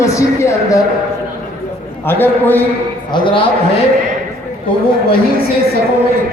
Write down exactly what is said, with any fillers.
मस्जिद के अंदर अगर कोई हजरात हैं तो वो वहीं से सबों में